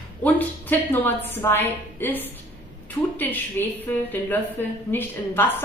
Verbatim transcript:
Und Tipp Nummer zwei ist, tut den Schwefel, den Löffel nicht in Wasser